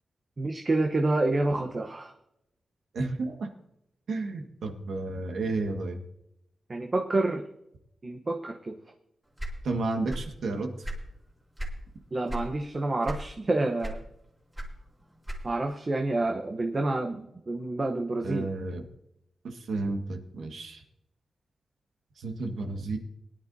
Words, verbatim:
مش كده كده إجابة خاطئة. طب آه، ايه هي طيب؟ يعني فكر، يعني فكر كده. طب ما عندكش اختيارات؟ لا ما عنديش عشان أنا ما أعرفش. ما أعرفش يعني آه، بلدان ع- بقى بالبرازيل. آه، بص فهمتك ماشي. صوت البرازيل.